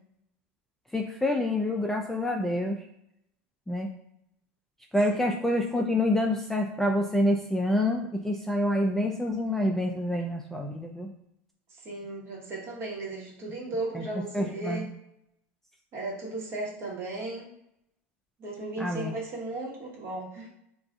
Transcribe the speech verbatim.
Fico feliz, viu? Graças a Deus, né? Espero que as coisas continuem dando certo para você nesse ano e que saiam aí bênçãos e mais bênçãos aí na sua vida, viu? Sim, pra você também. Desejo tudo em dobro É para com seus planos. você. Vai dar tudo certo também. dois mil e vinte e cinco Amém. vai ser muito, muito bom.